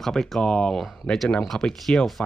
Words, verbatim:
เข้าไปกรองและจะนำเข้าไปเคี่ยวไฟ